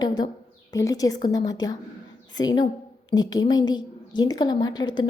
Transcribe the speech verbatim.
పెళ్లి చేసుకుందాం మధ్య. శ్రీను, నీకేమైంది? ఎందుకలా మాట్లాడుతున్నావు?